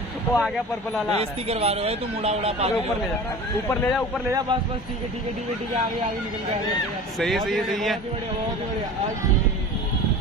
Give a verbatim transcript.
वो आ गया पर्पल वाला। बेइज्जती करवा रहे हो तुम, उड़ा उड़ा पा ऊपर ले जा, ऊपर ले जा, ऊपर ले जा, बस बस ठीक है ठीक है ठीक है ठीक है, आगे आगे निकल गया। सही है सही है सही है, बहुत बढ़िया बहुत बढ़िया।